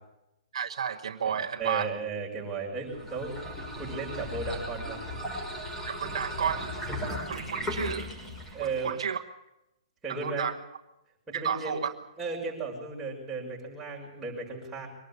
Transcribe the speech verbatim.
ใช่ใช่เกมบอยแอดเออวานซ์เออเกมบอยเอ้ยแล้วคุณเล่นกับโบดากอนปะดับเบิลดากอนคุณคุณชื่อเอคุณอคุณชื่อเคยดับเบิลคุณไหมดามันจะเป็นเกมต่อสู้ปะเออเกมต่อสู้เดินเดินไปข้างล่างเดินไปข้าง